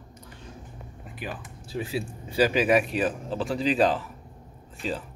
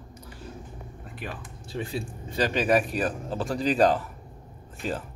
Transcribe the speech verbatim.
Aqui, ó. Deixa eu ver se, se vai pegar aqui, ó. É o botão de ligar, ó. Aqui, ó.